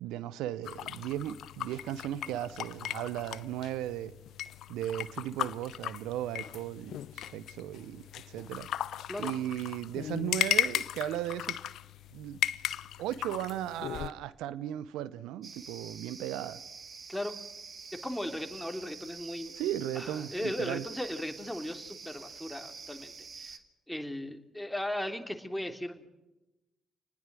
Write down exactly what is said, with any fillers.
de no sé, de diez canciones que hace, habla nueve de, de este tipo de cosas, droga, alcohol, sexo, y etcétera. Claro. Y de esas nueve que habla de eso, ocho van a, a, a estar bien fuertes, ¿no? Tipo, bien pegadas. Claro. Es como el reggaetón, ahora el reggaetón es muy... Sí, el reggaetón. Ah, el, el, reggaetón se, el reggaetón se volvió súper basura actualmente. El, eh, alguien que sí voy a decir